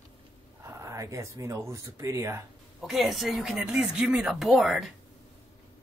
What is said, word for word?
Uh, I guess we know who's superior. Okay, so you can at least give me the board.